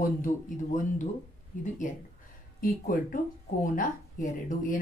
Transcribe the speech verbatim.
ಒಂದು, ಇದು ಒಂದು, ಇದು ಎರಡು, ಈಕ್ವಲ್ ಟು ಕೋನ ಎರಡು.